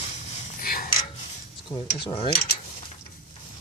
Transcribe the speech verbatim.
It's good. It's all right.